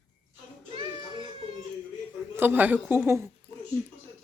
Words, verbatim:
너 말고.